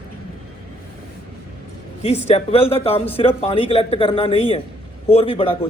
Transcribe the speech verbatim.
ਕਿ ਸਟੈਪਵੈਲ ਦਾ ਕੰਮ ਸਿਰਫ ਪਾਣੀ ਕਲੈਕਟ ਕਰਨਾ ਨਹੀਂ ਹੈ, ਹੋਰ ਵੀ ਬੜਾ ਕੁਝ